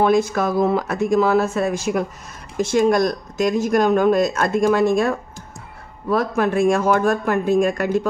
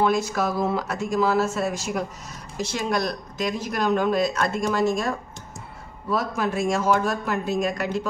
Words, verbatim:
நாலேஜ்க்காகவும் அதிகமான சில விஷயங்கள் விஷயங்கள் தெரிஞ்சுக்கணும்னு அதிகமாக நீங்கள் ஒர்க் பண்ணுறீங்க, ஹார்ட் ஒர்க் பண்ணுறீங்க. கண்டிப்பாக